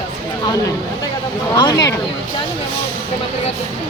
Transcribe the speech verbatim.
అవును అవును మేడం. ఈ విషయాన్ని మేము ముఖ్యమంత్రి గారు